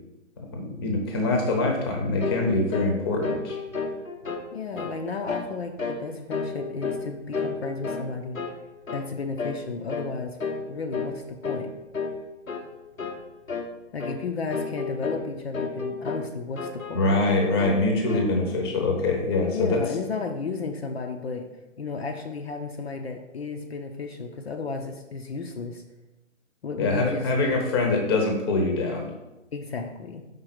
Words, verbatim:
um, you know, can last a lifetime, and they can be very important. Yeah, like now I feel like the best friendship is to become friends with somebody that's beneficial. Otherwise, really, what's the point? Like if you guys can't develop each other, then honestly, what's the point? Right, right. Mutually beneficial. Okay, yeah. So Yeah, and that's it's not like using somebody, but you know, actually having somebody that is beneficial, because otherwise it's, it's useless. What, what yeah, you having just having a friend that doesn't pull you down. exactly.